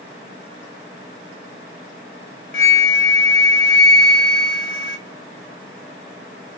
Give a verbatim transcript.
(no speech)